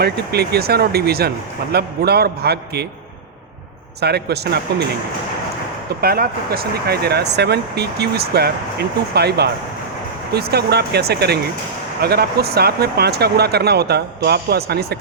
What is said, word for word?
Multiplication और division मतलब गुणा और भाग के सारे क्वेश्चन आपको मिलेंगे। तो पहला आपको क्वेश्चन दिखाई दे रहा है seven P Q square into five are. तो इसका गुणा आप कैसे करेंगे? अगर आपको सात में पाँच का गुणा करना होता तो आप तो आसानी से